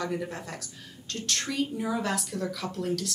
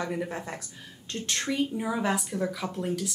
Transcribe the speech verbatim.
cognitive F X to treat neurovascular coupling dysfunction.